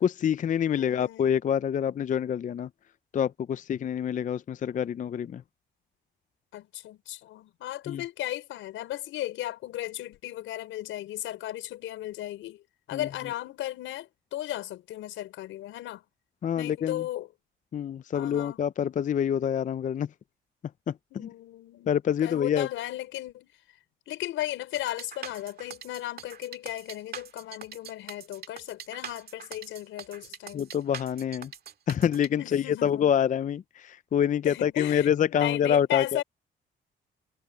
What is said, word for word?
कुछ सीखने नहीं मिलेगा आपको, हम्म। एक बार अगर आपने ज्वाइन कर लिया ना, तो आपको कुछ सीखने नहीं मिलेगा उसमें, सरकारी नौकरी में। अच्छा अच्छा। हाँ तो हम्म। फिर क्या ही फायदा है, बस ये है कि आपको ग्रेचुइटी वगैरह मिल जाएगी, सरकारी छुट्टियां मिल जाएगी। अगर हम्म। आराम करना है तो जा सकती हूँ मैं सरकारी में, है ना। हाँ नहीं तो। लेकिन हम्म सब हाँ लोगों हाँ। का पर्पस ही वही होता है, आराम करना। हम्म, पर्पस भी कर- तो भैया। होता तो है लेकिन लेकिन वही है ना, फिर आलसपन आ जाता है, इतना आराम करके भी क्या ही करेंगे, जब कमाने की उम्र है तो कर सकते हैं ना, हाथ पर सही चल रहे हैं तो इस वो टाइम। तो बहाने हैं। लेकिन चाहिए सबको आराम ही। कोई नहीं कहता कि मेरे से काम नहीं करा नहीं, उठा के। ऐसा